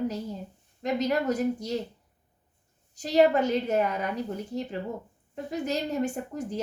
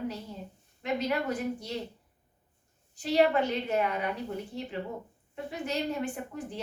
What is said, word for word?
नहीं है। वह बिना भोजन किए शैया पर लेट गया। रानी बोली कि हे प्रभु, पद्मदेव ने हमें सब कुछ दिया